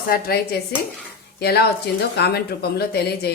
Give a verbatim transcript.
ఒకసారి ట్రై చేసి ఎలా వచ్చిందో కామెంట్ రూపంలో తెలియజేయండి.